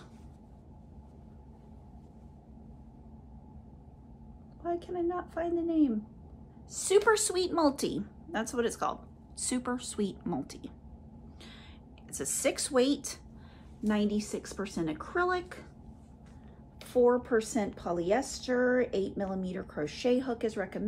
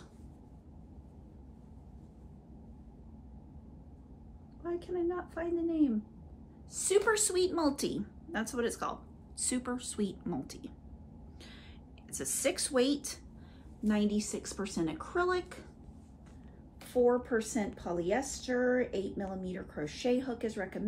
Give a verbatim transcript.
Why can I not find the name? Super Sweet Multi. That's what it's called. Super Sweet Multi. It's a six weight, ninety-six percent acrylic, four percent polyester, eight millimeter crochet hook is recommended.